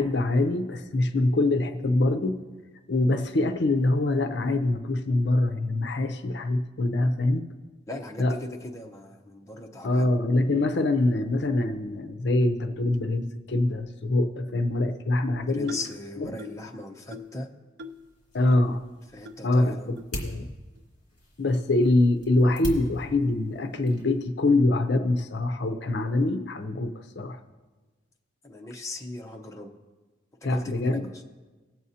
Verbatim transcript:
عادي بس مش من كل الحتت برضه، وبس في أكل اللي هو لأ عادي ماكلوش من برّه، يعني المحاشي الحاجات دي كلّها فاهم؟ لا الحاجات دي لأ. كده كده ما من بره تعبانه. آه، لكن مثلًا مثلًا زي أنت بتقول البرنس، الكبدة، السجق فاهم، ورقة اللحمة، الحاجات دي برنس، ورق اللحمه والفته آه، في حته آه تانية. بالضبط كده. بس ال الوحيد، الوحيد الأكل البيتي كلّه عجبني الصراحة وكان عالمي، حجوجة الصراحة. انا نفسي اروح اجربه. انت لأ اكلت من هناك بجد. اصلا؟